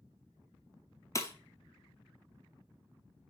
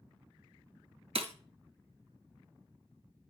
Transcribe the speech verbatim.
(no speech)